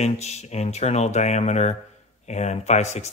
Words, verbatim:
inch internal diameter and five sixteenths